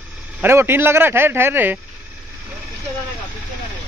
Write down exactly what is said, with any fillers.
अरे वो टीन लग रहा है, ठहर ठहर रे।